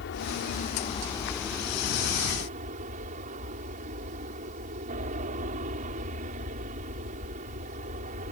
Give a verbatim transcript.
(no speech)